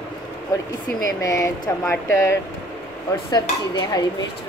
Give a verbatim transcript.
और इसी में मैं टमाटर और सब चीज़ें हरी मिर्च